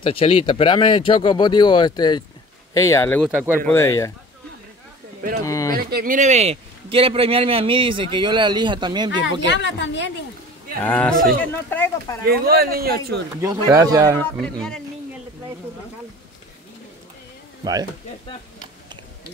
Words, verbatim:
Esta Chelita, espérame, Choco, vos digo, este, ella, le gusta el cuerpo de ella. Pero, mm. pero que, mire, ve, quiere premiarme a mí, dice que yo la elija también. Ah, porque... Diabla también, dijo. Ah, sí. Que no traigo para llegó el niño Chur. Yo soy Gracias. Yo voy a premiar el niño, él le trae su regalo. Vaya. Ya está.